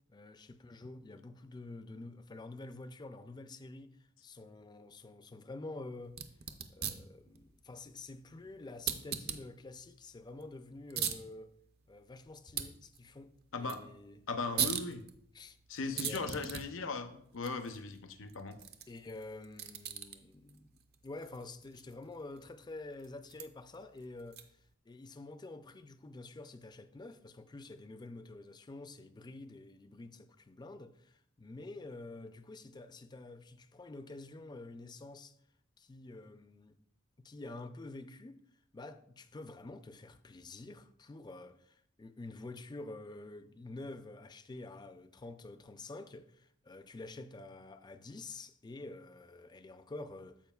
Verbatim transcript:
Euh, chez Peugeot, il y a beaucoup de, de nou- enfin leurs nouvelles voitures, leurs nouvelles séries sont, sont, sont vraiment, euh, euh, enfin c'est c'est plus la citadine classique, c'est vraiment devenu euh, euh, vachement stylé ce qu'ils font. Ah bah, Et ah bah ouais, oui, oui, oui. C'est c'est et, sûr, j'a- euh, j'allais dire. euh, Ouais, ouais, vas-y, vas-y, continue, pardon. et euh, ouais, enfin c'était- j'étais vraiment euh, très très attiré par ça et euh, et ils sont montés en prix du coup bien sûr si tu achètes neuf parce qu'en plus il y a des nouvelles motorisations, c'est hybride et l'hybride ça coûte une blinde. Mais euh, du coup si, t'as- si, t'as- si tu prends une occasion, euh, une essence qui, euh, qui a un peu vécu, bah tu peux vraiment te faire plaisir pour euh, une une voiture euh, neuve achetée à euh, trente trente-cinq, euh, tu l'achètes à, à dix et euh, elle est encore euh,